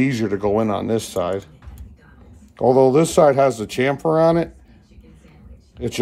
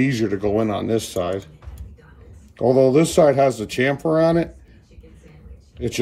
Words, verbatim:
Easier to go in on this side. Although this side has the chamfer on it,